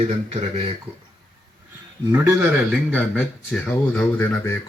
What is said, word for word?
ಇದಂತಿರಬೇಕು. ನುಡಿದರೆ ಲಿಂಗ ಮೆಚ್ಚಿ ಹೌದೌದೆನಬೇಕು.